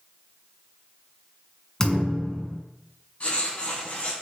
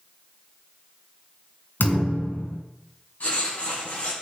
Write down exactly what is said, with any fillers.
(no speech)